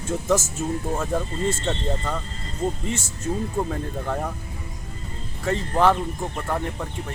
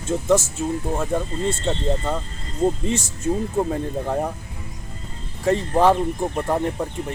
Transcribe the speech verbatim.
जो दस जून दो हज़ार उन्नीस का दिया था वो बीस जून को मैंने लगाया। कई बार उनको बताने पर कि